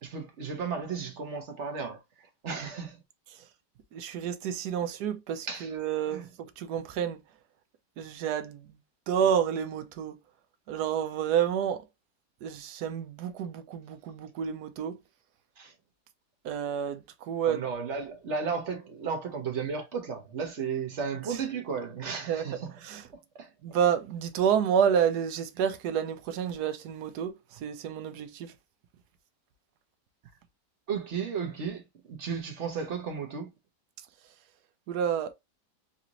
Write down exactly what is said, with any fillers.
Je peux, je vais pas m'arrêter si je commence à parler, hein. Je suis resté silencieux parce que euh, faut que tu comprennes, j'adore les motos. Genre vraiment, j'aime beaucoup, beaucoup, beaucoup, beaucoup les motos. Euh, du coup, Oh ouais. non, là, là, là, en fait, là, en fait, on devient meilleurs potes, là. Là, c'est, c'est un bon début, quoi. Bah, dis-toi, moi, la- les- j'espère que l'année prochaine, je vais acheter une moto. C'est, c'est mon objectif. Ok, ok. Tu, tu penses à quoi comme moto? Oula,